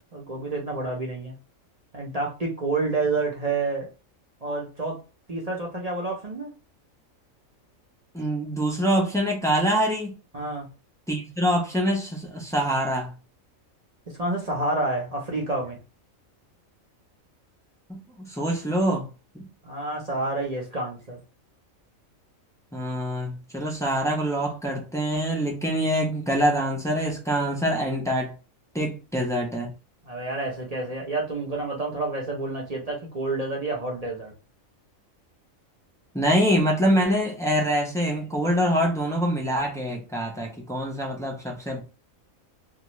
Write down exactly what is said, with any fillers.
और गोबी तो इतना बड़ा भी नहीं है। एंटार्क्टिक कोल्ड डेजर्ट है। और चौ तीसरा चौथा क्या बोला ऑप्शन में? हम्म, दूसरा ऑप्शन है कालाहारी। हाँ। तीसरा ऑप्शन है स- सहारा। इसका आंसर सहारा है, अफ्रीका में। सोच लो। हाँ, सहारा ही है इसका आंसर। हाँ, चलो सहारा को लॉक करते हैं, लेकिन ये गलत आंसर है। इसका आंसर एंटार्क्टिक डेजर्ट है। अरे यार, ऐसे कैसे यार, तुमको ना बताऊँ, थोड़ा वैसे बोलना चाहिए था कि कोल्ड डेजर्ट या हॉट डेजर्ट। नहीं मतलब मैंने एर- ऐसे कोल्ड और हॉट दोनों को मिला के कहा था कि कौन सा मतलब सबसे